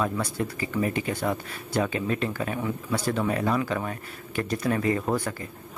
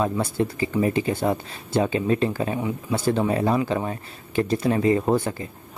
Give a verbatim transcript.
आज मस्जिद की कमेटी के साथ जाके मीटिंग करें, उन मस्जिदों में ऐलान करवाएं कि जितने भी हो सके